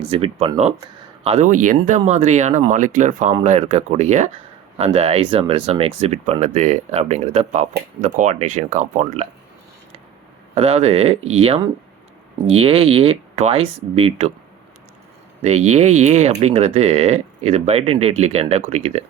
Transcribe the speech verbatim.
Exhibit பண்ணும். அதுவும் எந்த மாதிரியான மாலிகுலர் ஃபார்மில் இருக்கக்கூடிய அந்த ஐசோமெரிசம் எக்ஸிபிட் பண்ணுது அப்படிங்கிறத பார்ப்போம் இந்த கோஆர்டினேஷன் காம்பவுண்டில். அதாவது M AA twice B two, இந்த ஏஏ அப்படிங்கிறது இது பைடென்டேட் லிகண்டை குறிக்குது.